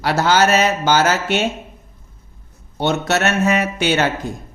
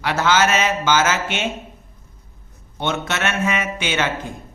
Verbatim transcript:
आधार है बारह के और करण है तेरह के।